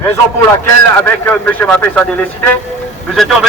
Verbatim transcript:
Raison pour laquelle, avec euh, M. Mappé, ça a décidé, nous étions